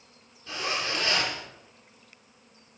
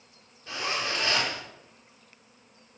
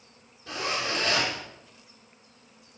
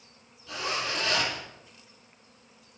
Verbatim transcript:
(no speech)